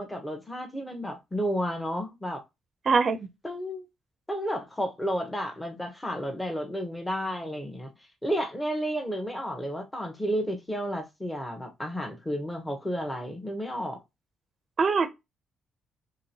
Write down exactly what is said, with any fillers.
กับรสชาติที่มันแบบนัวเนาะแบบใช่ต้องต้องแบบครบรสอะมันจะขาดรสใดรสหนึ่งไม่ได้อะไรอย่างเงี้ยเรียกเนี่ยเรียกนึกไม่ออกเลยว่าตอนที่เรียกไปเที่ยวรัสเซียแบบอาหารพื้นเมืองเขาคืออะไรนึกไม่ออกอ่า